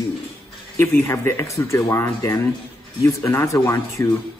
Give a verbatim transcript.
If you have the extra one, then use another one to